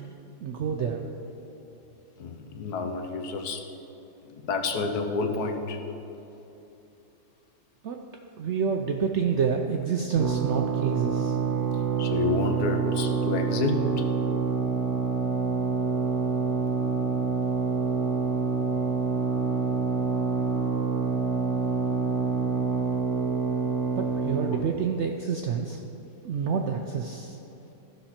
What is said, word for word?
go there. No, not users. That's why the whole point. But we are debating their existence, not cases. So you wanted to exit? But we are debating the existence, not the access.